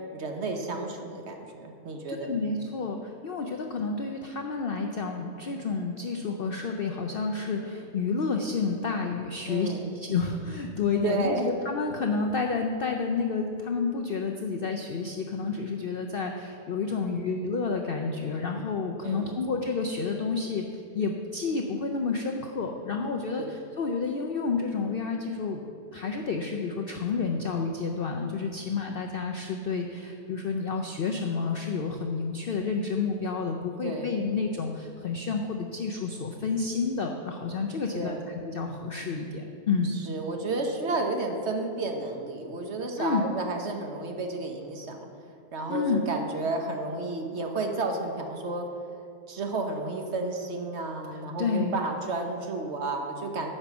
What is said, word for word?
人类相处的感觉，你觉对，得？没错。因为我觉得可能对于他们来讲，这种技术和设备好像是娱乐性大于学习嗯，性多一点。就是他对。们可能带的带的那个他们不觉得自己在学习，可能只是觉得在有一种娱乐的感觉。然后可能通嗯。过这个学的东西，也记忆不会那么深刻。然后我觉得是。所以我觉得应用这种 VR 技术还是得是比如说成人教育阶段，就是起码大家是对比如说你要学什么是有很明确的认知目标的，不会对。被那种很炫酷的技术所分心的，好像这个阶段才对。比较合适一点，嗯。是，我觉得需要有一点分辨能力，我觉得小孩子嗯。还是很容易被这个影响，然后就感嗯。觉很容易也会造成比方说之后很容易分心啊，然后没有办对。法专注啊，就感